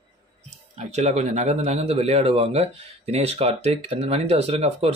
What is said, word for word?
ஆக்சுவலாக கொஞ்சம் நகர்ந்து நகர்ந்து விளையாடுவாங்க தினேஷ் கார்த்திக். And Vanitha அசுரங்க of course